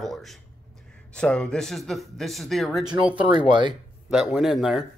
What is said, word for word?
So this is the this is the original three-way that went in there.